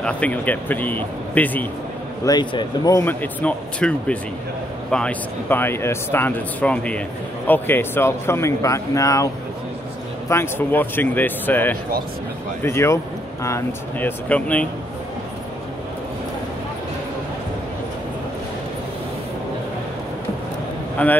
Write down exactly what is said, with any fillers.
I think it'll get pretty busy later. At the moment it's not too busy by, by uh, standards from here. Okay, so I'm coming back now. Thanks for watching this uh, video, and here's the company. And uh,